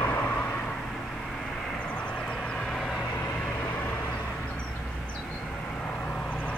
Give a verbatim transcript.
(no speech)